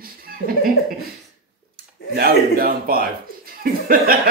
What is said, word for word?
Now you're down five.